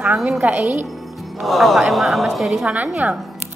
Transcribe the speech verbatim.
Angin Kak Ei, apa emang amas dari sananya?